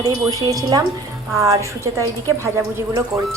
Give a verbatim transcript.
বসিয়েছিলাম আর সুচেতা এদিকে ভাজাভুজিগুলো করছে।